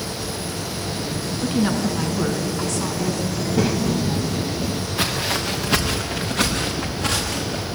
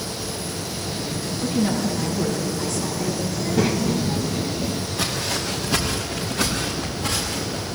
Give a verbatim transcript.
Looking up from my work, I saw everything.